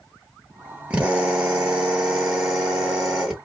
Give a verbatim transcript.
(no speech)